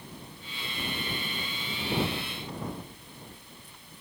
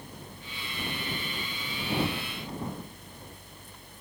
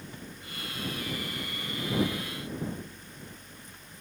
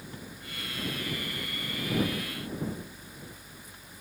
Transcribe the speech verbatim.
(no speech)